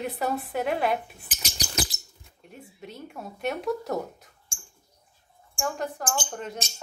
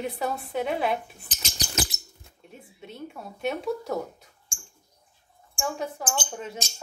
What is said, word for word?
Eles são serelepes. Eles brincam o tempo todo. Então, pessoal, por hoje é só.